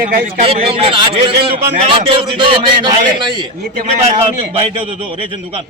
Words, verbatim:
काहीच काम नाही. रेशन दुकान बाहेर ठेवतो तो रेशन दुकान